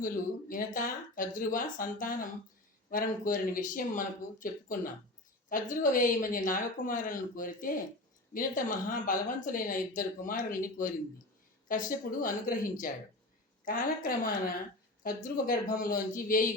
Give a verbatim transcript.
వినత కద్రువ సంతానం వరం కోరిన విషయం మనకు చెప్పుకున్నాం. కద్రువ వేయి మంది నాగకుమారులను కోరితే వినత మహాబలవంతులైన ఇద్దరు కుమారుల్ని కోరింది. కశ్యపుడు అనుగ్రహించాడు. కాలక్రమాన కద్రువ గర్భంలోంచి వేయి